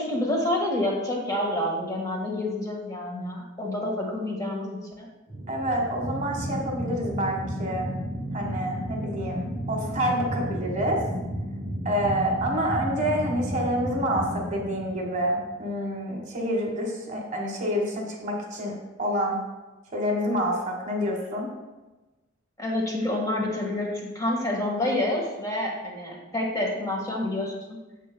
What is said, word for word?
Çünkü bize sadece yatacak yer lazım. Genelde gezeceğiz yani. Odada takılmayacağımız için. Evet, o zaman şey yapabiliriz belki. Hani ne bileyim, hostel bakabiliriz. Ee, ama önce hani şeylerimizi mi alsak dediğin gibi hmm, şehir dış hani şehir dışına çıkmak için olan şeylerimizi mi alsak? Ne diyorsun? Evet, çünkü onlar bitebilir. Çünkü tam sezondayız ve hani tek destinasyon biliyorsun.